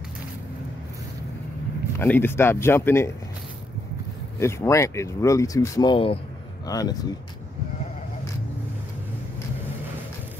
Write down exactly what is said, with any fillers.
I need to stop jumping it. This ramp is really too small, honestly.